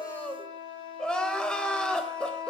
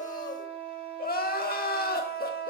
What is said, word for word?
(no speech)